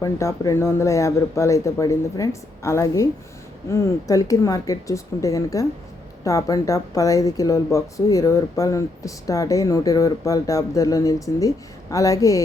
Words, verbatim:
Open top రెండు వందల యాభై రూపాయలు అయితే పడింది ఫ్రెండ్స్. అలాగే కలికిరి మార్కెట్ చూసుకుంటే కనుక టాప్ అండ్ టాప్ పదహైదు కిలోల బాక్సు ఇరవై రూపాయల నుండి స్టార్ట్ అయ్యి నూట ఇరవై రూపాయల టాప్ ధరలో నిలిచింది. అలాగే